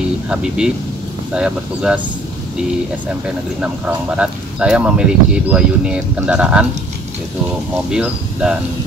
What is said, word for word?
Habibie, saya bertugas di S M P Negeri enam Karawang Barat. Saya memiliki dua unit kendaraan, yaitu mobil dan